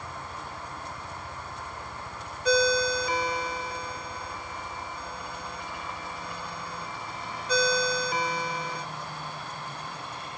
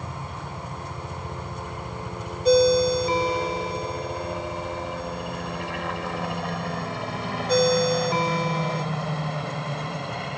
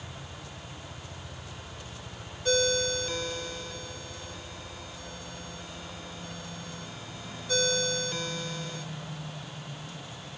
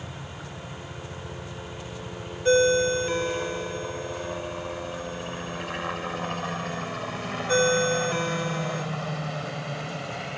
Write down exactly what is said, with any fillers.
(no speech)